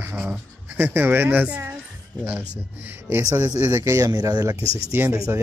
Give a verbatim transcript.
Ajá. Buenas. Gracias. Gracias. Esa es de aquella, mira, de la que se extiende, ¿sabes?